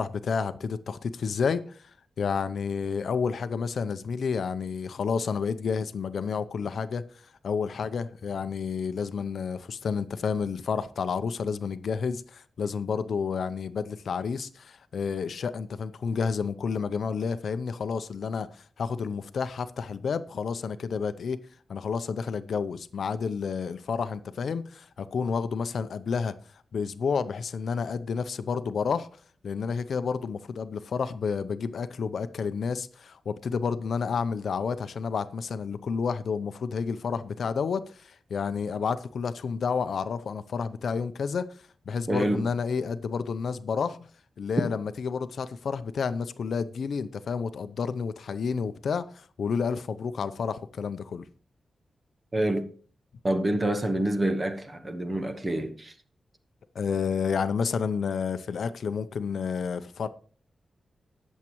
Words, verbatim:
بتاعي هبتدي التخطيط في ازاي. يعني اول حاجه مثلا يا زميلي، يعني خلاص انا بقيت جاهز من مجاميع وكل حاجه. اول حاجه يعني لازم فستان، انت فاهم، الفرح بتاع العروسه لازم يتجهز. لازم برضو يعني بدله العريس. آه، الشقه انت فاهم تكون جاهزه من كل مجاميع، اللي هي فاهمني خلاص، اللي انا هاخد المفتاح هفتح الباب خلاص، انا كده بقت ايه، انا خلاص أنا داخل اتجوز. ميعاد ال- الفرح انت فاهم اكون واخده مثلا قبلها باسبوع، بحيث ان انا ادي نفسي برضو براح. لان انا كده كده برضو المفروض قبل الفرح ب- بجيب اكل وباكل الناس، وابتدي برضو ان انا اعمل دعوات عشان ابعت مثلا لكل واحد هو المفروض هيجي الفرح بتاع دوت. يعني ابعت له كل واحد فيهم دعوه، اعرفه انا الفرح بتاعي يوم كذا، بحيث برضو ان حلو. انا ايه ادي برضو الناس براح. اللي هي لما تيجي برضو ساعه الفرح بتاعي الناس كلها تجيلي انت فاهم، وتقدرني وتحييني وبتاع، ويقولوا لي الف مبروك على الفرح والكلام ده كله. حلو. طب انت مثلا بالنسبه للاكل هتقدم لهم اكل ايه؟ آه يعني مثلا آه، في الاكل ممكن آه، في الفرح